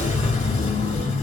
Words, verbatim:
(no speech)